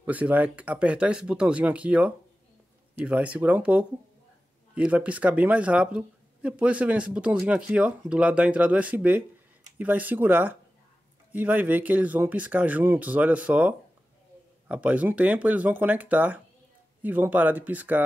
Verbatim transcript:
Você vai apertar esse botãozinho aqui, ó, e vai segurar um pouco, e ele vai piscar bem mais rápido. Depois você vem nesse botãozinho aqui, ó, do lado da entrada U S B, e vai segurar, e vai ver que eles vão piscar juntos. Olha só, após um tempo eles vão conectar e vão parar de piscar.